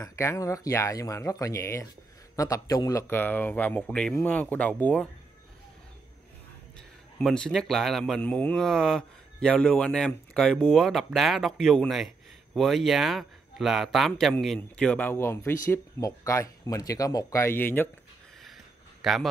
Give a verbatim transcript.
Cán nó rất dài nhưng mà rất là nhẹ. Nó tập trung lực vào một điểm của đầu búa. Mình xin nhắc lại là mình muốn uh, giao lưu anh em cây búa đập đá Đốc Du này với giá là tám trăm nghìn chưa bao gồm phí ship một cây. Mình chỉ có một cây duy nhất. Cảm ơn.